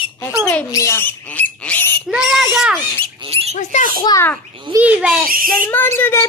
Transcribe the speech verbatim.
è femmina. No raga, questa qua vive nel mondo dei